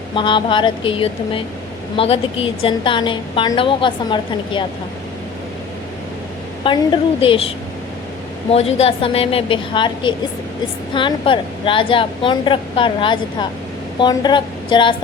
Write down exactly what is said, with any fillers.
महाभारत के युद्ध में मगध की जनता ने पांडवों का समर्थन किया था। पंडरू देश मौजूदा समय में बिहार के इस स्थान पर राजा पौंड्रक का राज था। पौंड्रक जरासंध